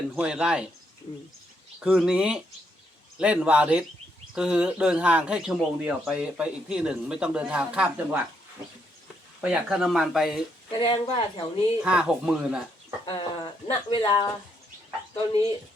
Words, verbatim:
เป็นห้วยไร่คืนนี้เล่นวาริสคือเดินทางแค่ชั่วโมงเดียวไปไปอีกที่หนึ่งไม่ต้องเดินทางข้ามจังหวัดประหยัดค่าน้ำมันไปแสดงว่าแถวนี้ห้าหกหมื่นอ่ะเอ่อณเวลาตอนนี้